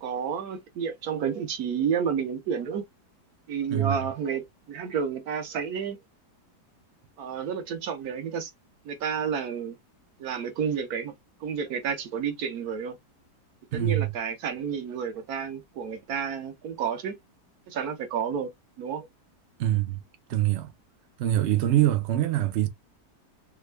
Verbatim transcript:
có kinh nghiệm trong cái vị trí mà mình ứng tuyển nữa. Thì Ừ. uh, người, người hát rờ người ta sẽ uh, rất là trân trọng cái đấy, người ta người ta là làm cái công việc đấy mà công việc người ta chỉ có đi tuyển người thôi. Thì tất Ừ. nhiên là cái khả năng nhìn người của ta của người ta cũng có chứ, chắc chắn là phải có rồi, đúng không? Ừ. Tường hiểu. Tường hiểu ý Tuấn Huy rồi. Có nghĩa là vì